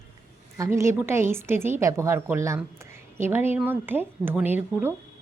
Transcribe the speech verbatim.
আমি লেবুটা এই স্টেজেই ব্যবহার করলাম। এবার এর মধ্যে ধনের গুঁড়ো